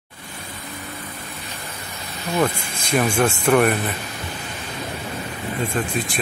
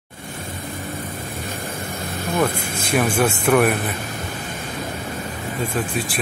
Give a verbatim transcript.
Вот чем застроены этот участок.